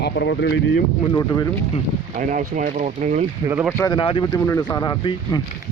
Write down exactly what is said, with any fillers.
ആ പ്രവർത്തനങ്ങൾ ഇനിയും മുന്നോട്ട് വരും. അതിനാവശ്യമായ പ്രവർത്തനങ്ങളിൽ ഇടതുപക്ഷ ജനാധിപത്യ മുന്നണി സ്ഥാനാർത്ഥി